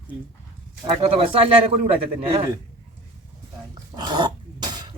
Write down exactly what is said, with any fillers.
একটা তো ভাই চাইলে আরে কোটি উড়াইতে দেন না